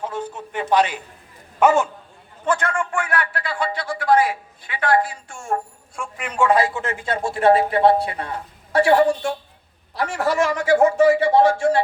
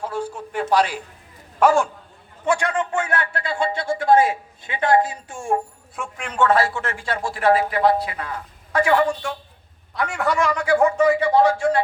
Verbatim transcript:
খরচ করতে পারে, ভাবুন পঁচানব্বই লাখ টাকা খরচা করতে পারে, সেটা কিন্তু সুপ্রিম কোর্ট হাইকোর্টের বিচারপতিরা দেখতে পাচ্ছে না। আচ্ছা ভাবুন তো, আমি ভালো, আমাকে ভোট দাও এটা বলার জন্য